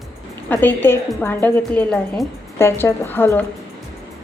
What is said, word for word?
आता इथे एक भांडं घेतलेलं आहे, त्याच्यात हळद